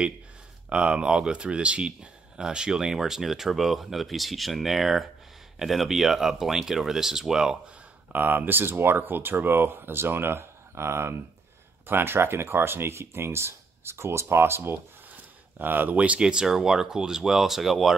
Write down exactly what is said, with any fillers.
Um, I'll go through this heat uh, shielding where it's near the turbo, another piece of heat shielding there, and then there'll be a, a blanket over this as well. Um, this is water-cooled turbo, a Zona. Um, plan on tracking the car so I need to keep things as cool as possible. Uh, the wastegates are water-cooled as well, so I got water